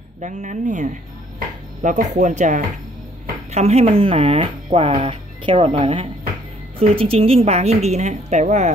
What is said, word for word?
ดังนั้นเนี่ยเราก็ควรจะทำให้มันหนากว่าแครอทหน่อยนะฮะคือจริงๆยิ่งบางยิ่งดีนะฮะแต่ว่า